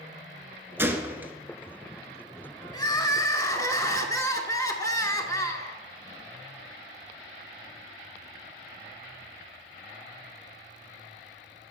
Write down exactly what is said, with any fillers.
(no speech)